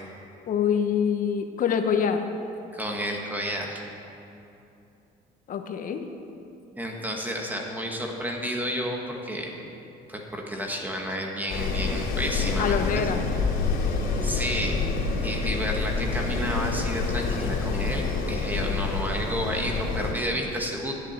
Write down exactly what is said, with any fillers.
Uy, con el collar. Con el collar. Ok. Entonces, o sea, muy sorprendido yo porque, pues porque la Shyvana es bien, bien feísima. Alondera. Sí, y, y verla que caminaba así de tranquila con él, dije yo, no, no, algo ahí lo perdí de vista seguro.